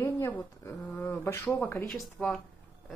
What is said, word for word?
Вот, большого количества